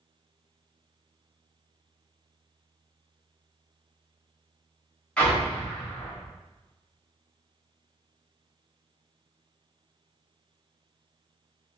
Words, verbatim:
(no speech)